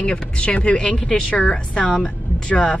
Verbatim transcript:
of shampoo and conditioner, some uh,